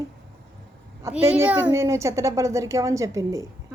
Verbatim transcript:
అత్తయ్య చెప్పింది నువ్వు చెత్త డబ్బాలు దొరికావని చెప్పింది.